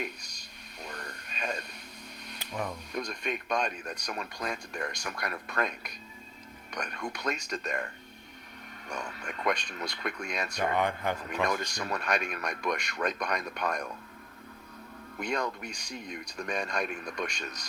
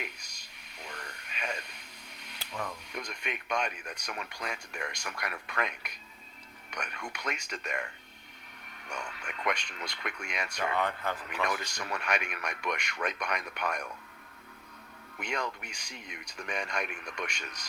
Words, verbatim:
face or head. Wow. It was a fake body that someone planted there, some kind of prank. But who placed it there? Well, that question was quickly answered when we noticed someone hiding in my bush right behind the pile. We yelled, "We see you," to the man hiding in the bushes,